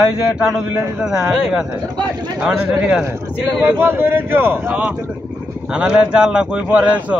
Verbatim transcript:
এই যে টানো দিলে দিতেছে হ্যাঁ ঠিক আছে আমার এটা ঠিক আছে বল ধরেছো আনালে জাল না কই পড়েছো